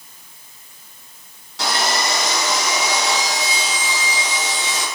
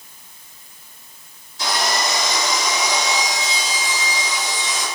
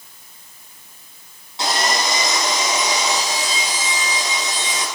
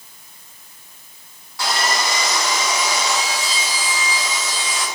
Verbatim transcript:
(no speech)